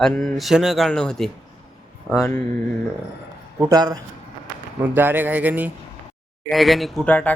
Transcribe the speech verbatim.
आणि शेणं काढणं होते आणि कुटार मग डायरेक्ट आहे का नाही आहे का नाही कुटार टाक